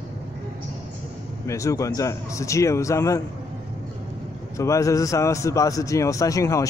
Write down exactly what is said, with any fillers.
美术馆站十七点五十三分，左排车是三二四八，是经由三星航